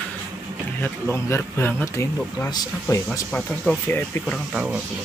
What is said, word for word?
Lihat longgar banget ini untuk kelas apa ya, kelas patas atau V I P kurang tahu aku loh.